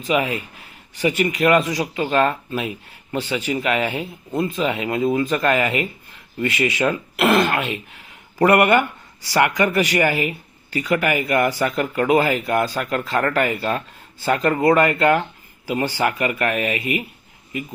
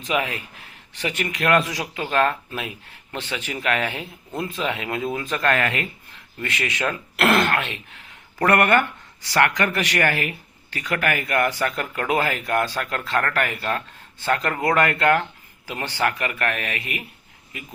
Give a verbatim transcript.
आहे. सचिन खेळ असू शकतो का? नाही. मग सचिन काय आहे? उंच आहे. म्हणजे उंच काय आहे? विशेषण आहे. पुढे बघा, साखर कशी आहे? तिखट आहे का? साखर कडू आहे का? साखर खारट आहे का? साखर गोड आहे का? तर मग साखर काय आहे? ही